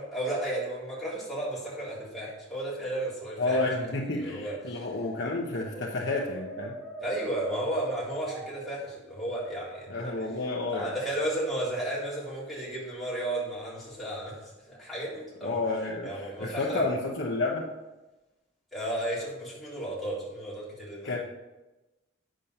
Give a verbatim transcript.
او لا يعني ما اكره الصلاه بس اكره الاكل الفاحش، هو ده فعلا الصلاه اه الفاحش. هو وكمان في تفاهات يعني فاهم. ايوه ما هو ما هو عشان كده فاحش اللي هو يعني انت آه والله اه تخيل مثلا هو زهقان مثلا فممكن يجيب نيمار يقعد معاه نص ساعه مثلا حاجات دي بتبقى اه يعني اتفرجت على مضحكه. مسلسل اللعبة. اه أي شوف بشوف منه لقطات، شوف منه لقطات كتير كان جدا.